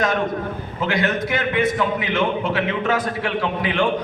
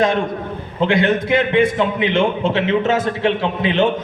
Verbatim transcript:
గారు ఒక health care based కంపెనీలో, ఒక న్యూట్రాసిటికల్ కంపెనీలో